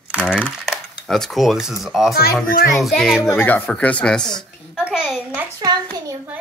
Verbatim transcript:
Nine. That's cool. This is an awesome Hungry Turtles game that we got for Christmas. Okay, next round, can you put?